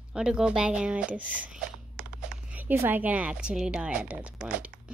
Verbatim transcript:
Or to go back and let us. If I can actually die at that point.